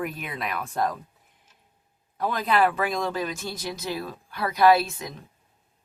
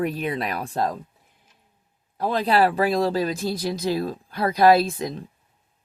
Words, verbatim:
a year now. So I want to kind of bring a little bit of attention to her case and